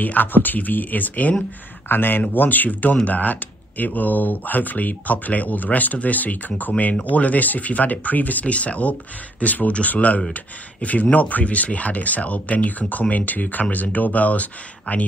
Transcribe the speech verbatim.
the Apple T V is in. And then once you've done that, it will hopefully populate all the rest of this, so you can come in. All of this, if you've had it previously set up, this will just load. If you've not previously had it set up, then you can come into cameras and doorbells and you